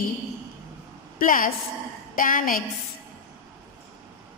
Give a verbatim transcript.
plus tan x